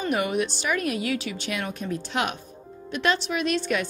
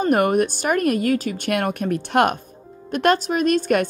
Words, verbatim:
I know that starting a YouTube channel can be tough, but that's where these guys